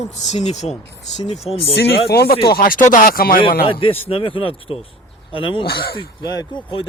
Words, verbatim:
سینیفون سینیفون باشد سینیفون با تو هشتاد رقم های مالا دست نمیکند کتوس الان گفتی لا کو